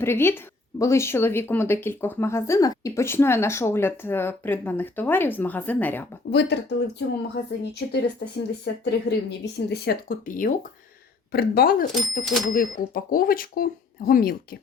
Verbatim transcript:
Привіт! Були з чоловіком у декількох магазинах і почну я наш огляд придбаних товарів з магазину Ряба. Витратили в цьому магазині чотириста сімдесят три гривні вісімдесят копійок. Придбали ось таку велику упаковочку гомілки.